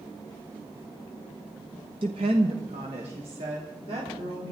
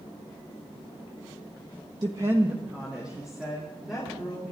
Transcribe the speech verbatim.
Depend upon it, he said, that room